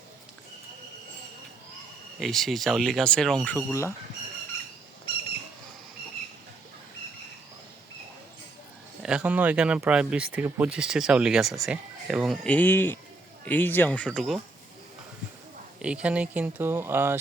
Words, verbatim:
এই সেই চাউলি গাছের অংশগুলা। এখনো এখানে প্রায় বিশ থেকে পঁচিশটা চাউলি গাছ আছে এবং এই এই যে অংশটুকু এইখানে কিন্তু